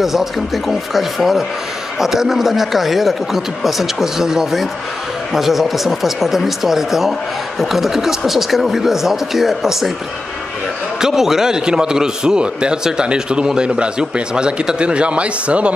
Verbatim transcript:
Exalta que não tem como ficar de fora, até mesmo da minha carreira, que eu canto bastante coisa dos anos noventa, mas o Exalta Samba faz parte da minha história, então eu canto aquilo que as pessoas querem ouvir do Exalta, que é para sempre. Campo Grande, aqui no Mato Grosso do Sul, terra do sertanejo, todo mundo aí no Brasil pensa, mas aqui tá tendo já mais samba,